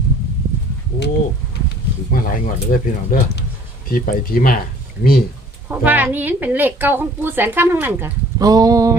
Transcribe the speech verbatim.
โอ้ถูกมาหลายงวดเลยพี่น้องเด้อที่ไปที่มามีเพราะว่านี่เป็นเลขเก่าของปู่แสนค่ำทั้งนั้นกะโอ้